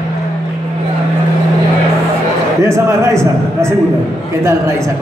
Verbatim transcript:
Y esa más Raiza, la segunda. ¿Qué tal, Raiza?